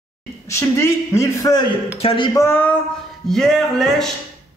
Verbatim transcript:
Şimdi millefeuille calibre yer lèche